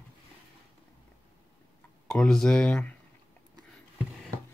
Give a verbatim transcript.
כל זה